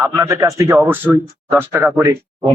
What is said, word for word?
আপনাদের কাছ থেকে অবশ্যই দশ টাকা করে